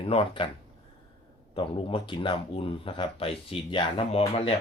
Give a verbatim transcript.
นอนกันต้องลุกมากินน้ำอุ่นนะครับไปฉีดยาน้ำหมอมาแล้ว